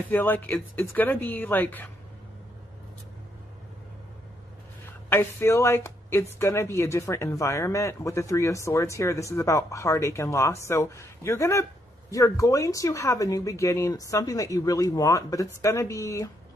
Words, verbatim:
I feel like it's it's gonna be like, I feel like it's gonna be a different environment with the Three of Swords here. This is about heartache and loss. So you're gonna you're going to have a new beginning, something that you really want, but it's gonna be